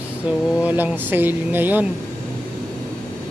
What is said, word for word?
So walang sale ngayon.